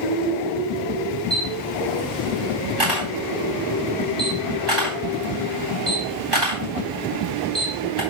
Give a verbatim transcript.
(no speech)